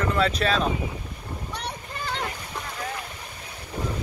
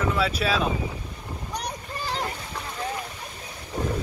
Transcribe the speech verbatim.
Welcome to my channel.